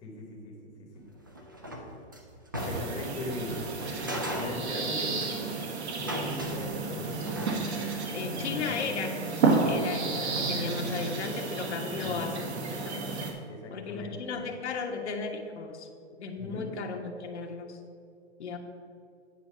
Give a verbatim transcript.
Sì, sì, sì, sì, sì, sì. En China era, era que teníamos ayudante, pero cambió ahora. Porque los Exactamente. chinos dejaron de tener hijos. Es muy caro mantenerlos. Y